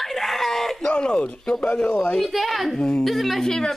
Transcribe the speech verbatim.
My dad! No, no, go back over. He's dad. Mm. This is my favorite